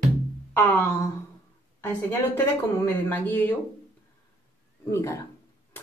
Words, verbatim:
a, a enseñarle a ustedes cómo me desmaquillo yo mi cara.